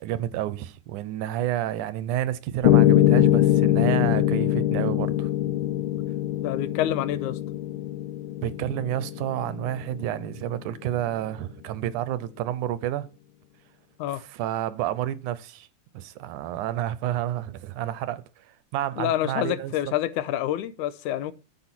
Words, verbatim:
جامد قوي. والنهايه يعني النهايه ناس كتيره ما عجبتهاش، بس النهايه كيفتني قوي برضه. ده بيتكلم عن ايه ده يا اسطى؟ بيتكلم يا اسطى عن واحد يعني زي ما تقول كده، كان بيتعرض للتنمر وكده، اه. فبقى مريض نفسي. بس انا انا انا, أنا حرقته. ما لا، ما انا ما مش عايزك علينا ت- مش لسه. عايزك تحرقهولي، بس يعني ممكن